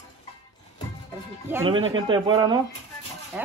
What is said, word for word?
¿No viene gente de fuera, no?